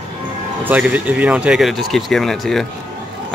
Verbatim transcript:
It's like if, if you don't take it, it just keeps giving it to you.